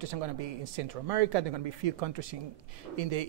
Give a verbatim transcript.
It's not going to be in Central America. There are going to be a few countries in, in the